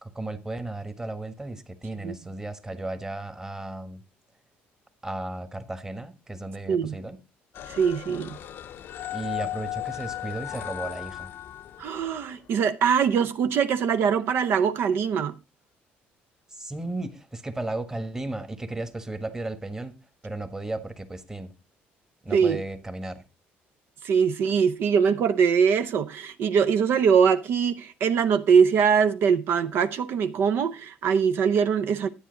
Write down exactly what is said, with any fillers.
co- como él puede nadar y toda la vuelta, Disquetín en estos días cayó allá a, a Cartagena, que es donde vive Sí, Poseidón, sí, sí. y aprovechó que se descuidó y se robó a la hija. Y se- ay, yo escuché que se la hallaron para el lago Calima. Sí, es que para el lago Calima y que quería después subir la piedra del Peñón, pero no podía porque pues Tin no Sí, puede caminar. sí, sí, sí, yo me acordé de eso. Y yo, y eso salió aquí en las noticias del pancacho que me como. Ahí salieron esa.